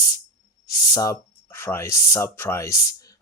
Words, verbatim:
surprise surprise